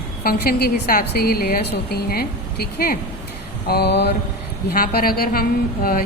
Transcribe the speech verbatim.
Function के हिसाब से ही लेयर्स होती हैं, ठीक है। और यहाँ पर अगर हम